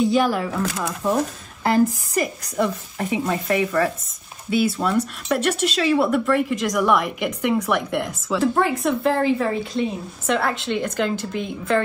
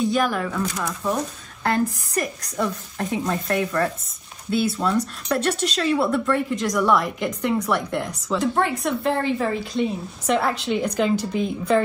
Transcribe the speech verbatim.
yellow and purple, and six of, I think, my favorites, these ones. But just to show you what the breakages are like, it's things like this, where the breaks are very, very clean. So actually it's going to be very